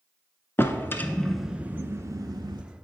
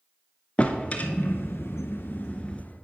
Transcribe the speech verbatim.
(no speech)